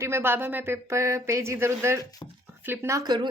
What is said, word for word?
में बार बार मैं paper page इधर उधर फ्लिप ना करूँ